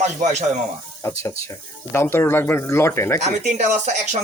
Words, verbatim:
মাস বয়স হবে মামা। আচ্ছা আচ্ছা, দাম তো লাগবে লটে নাকি? আমি তিনটা বাচ্চা একসঙ্গে